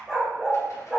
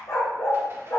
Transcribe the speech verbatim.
(no speech)